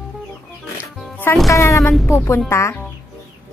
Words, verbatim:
Saan ka na naman pupunta?